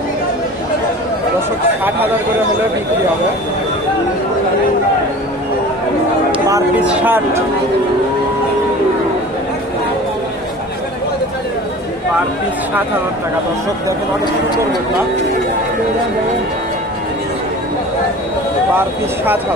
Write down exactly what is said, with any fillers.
ষাট হাজার করে হলে বিক্রি হবে, পার পিস ষাট, পার পিস সাত হাজার টাকা। দর্শক দেখেন অনেক সুন্দর মুরগা, পার পিস সাত হাজার।